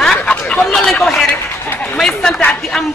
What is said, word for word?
ah comme noonu lañ ko waxee rek may santaat di am